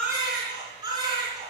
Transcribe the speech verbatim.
(no speech)